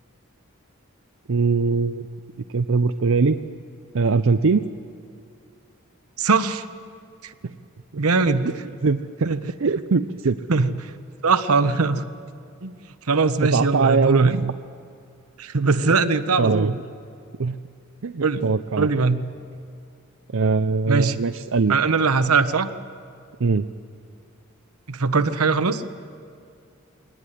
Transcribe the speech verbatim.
مم، كان فريق برتغالي. آه، ارجنتين. صح. جامد. كسبت. صح والله. خلاص ماشي، صعبت يلا عليا دور قوي. عليك. بس لا دي بتاع على طول. خلاص. قول لي قول لي توقعت. بقى. آه ماشي. ماشي، اسألني. انا أنا اللي هسألك صح؟ مم. انت فكرت في حاجة خلاص؟